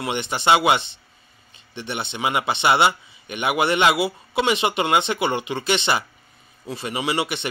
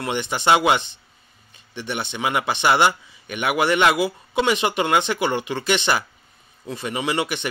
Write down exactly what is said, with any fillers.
de estas aguas. Desde la semana pasada, el agua del lago comenzó a tornarse color turquesa, un fenómeno que se